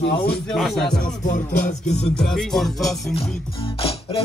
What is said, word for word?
Auzi, transportați, că sunt transportați în vid.